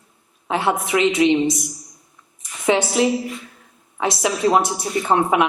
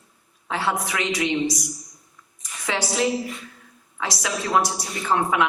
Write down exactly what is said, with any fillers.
I had three dreams. Firstly, I simply wanted to become financially